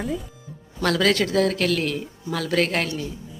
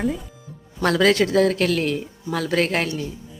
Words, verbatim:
mulberry చెట్టు దగ్గరికి వెళ్ళి మల్బరీ కాయల్ని